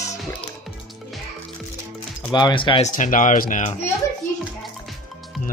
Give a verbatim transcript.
A Evolving Sky is ten dollars now.